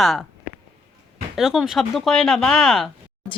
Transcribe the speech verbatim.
এরকম শব্দ করে না মা।